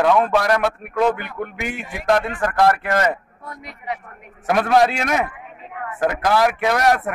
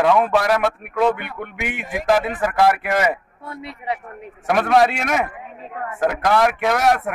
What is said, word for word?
राहू बारह मत निकलो बिल्कुल भी, जितना दिन सरकार के है समझ में आ रही है ना, सरकार के